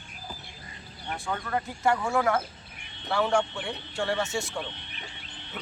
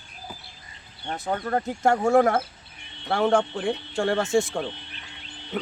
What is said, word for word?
সল্টটা ঠিকঠাক হলো না, রাউন্ড আপ করে চলো এবার শেষ করো।